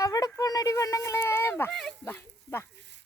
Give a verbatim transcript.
അവിടെ പോണടി പെണ്ണുങ്ങളെ. ബാ ബാ ബാ